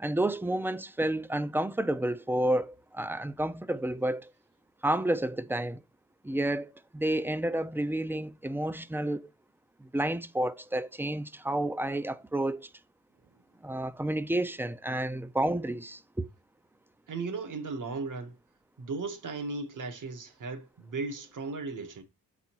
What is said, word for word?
and those moments felt uncomfortable for uh, uncomfortable but harmless at the time. Yet they ended up revealing emotional blind spots that changed how I approached uh, communication and boundaries. And you know, in the long run, those tiny clashes help build stronger relation.